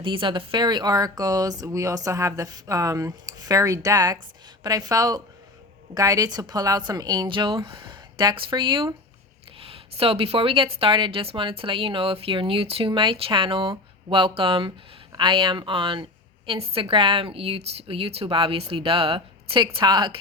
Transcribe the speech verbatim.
These are the fairy oracles. We also have the um, fairy decks, but I felt guided to pull out some angel decks for you. So before we get started, just wanted to let you know, if you're new to my channel, welcome. I am on Instagram, YouTube, YouTube obviously, duh, TikTok,